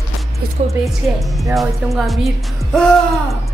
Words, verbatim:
इसको बेच के मैं हो जाऊंगा अमीर।